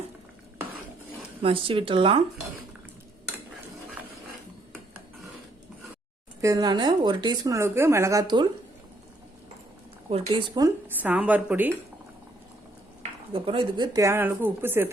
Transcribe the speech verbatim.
மசிச்சு விட்டுடலாம். இதில் நான் ஒரு டீஸ்பூன் அளவுக்கு மிளகாத்தூள், ஒரு டீஸ்பூன் சாம்பார் பொடி, அதுக்கப்புறம் இதுக்கு தேவையான அளவுக்கு உப்பு சேர்த்து